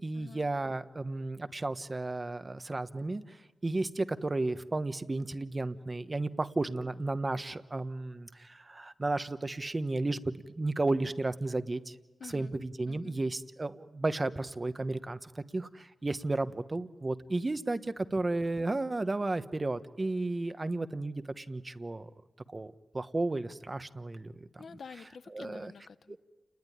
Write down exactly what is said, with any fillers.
И Мгм. я, м, общался с разными. И есть те, которые вполне себе интеллигентные, и они похожи на на на наш, ам, на наше вот это ощущение, лишь бы никого лишний раз не задеть своим Мгм. поведением. Мгм. Есть, э, большая прослойка американцев таких. Я с ними работал, вот. И есть, да, те, которые: "А, давай вперед!" И они в этом не видят вообще ничего такого плохого или страшного, или там, Ну да, они привыкли, э наверно, к этому.